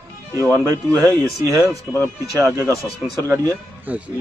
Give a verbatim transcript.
ये one by two है, AC है, उसके बाद पीछे आगे का सस्पेंसर गाड़ी है।